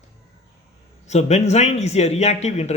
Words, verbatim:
So benzene is a reactive intermediate.